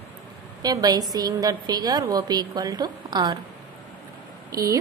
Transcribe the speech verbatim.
Okay, by seeing that figure, O P equal to R. If